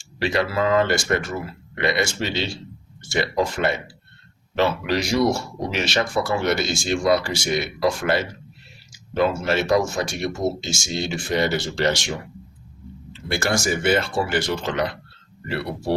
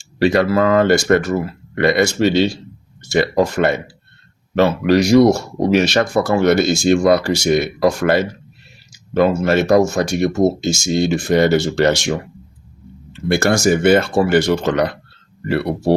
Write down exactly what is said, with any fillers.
Également les speedrooms, les S P D, c'est offline. Donc le jour ou bien chaque fois quand vous allez essayer de voir que c'est offline, donc vous n'allez pas vous fatiguer pour essayer de faire des opérations. Mais quand c'est vert comme les autres là, le Oppo